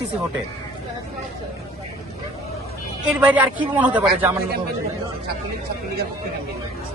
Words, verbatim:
hotel এর বাইরে আর কি মনে হতে পারে যে আমার